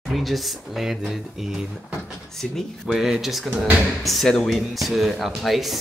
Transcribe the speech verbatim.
We just landed in Sydney. We're just gonna settle into our place.